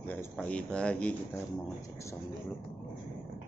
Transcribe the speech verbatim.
Guys, pagi-pagi kita mau cek sound dulu.